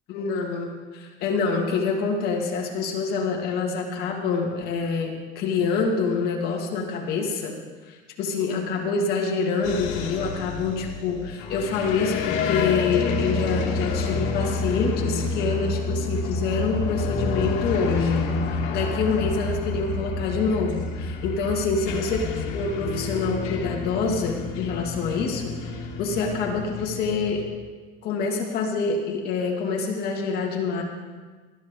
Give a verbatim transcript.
Não. É, não, o que que acontece? As pessoas, ela- elas acabam é, criando um negócio na cabeça, tipo assim, acabam exagerando, entendeu? Acabam, tipo, eu falo isso porque eu já, já tive pacientes que elas, tipo assim, fizeram um procedimento hoje, daqui a um mês elas queriam colocar de novo. Então, assim, se você for uma profissional cuidadosa em relação a isso, você acaba que você começa a fazer, é, começa a exagerar demais